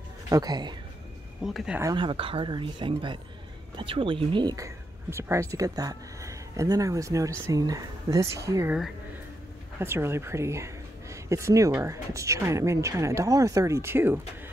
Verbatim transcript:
Okay, well, look at that. I don't have a card or anything, but that's really unique. I'm surprised to get that. And then I was noticing this here. That's a really pretty, it's newer. It's China, made in China. one dollar thirty-two.